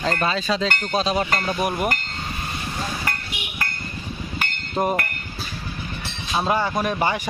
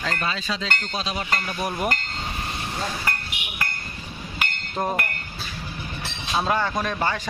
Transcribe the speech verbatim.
এই ভাইয়ের সাথে একটু কথাবার্তা আমরা বলবো। তো আমরা এখন এই ভাইয়ের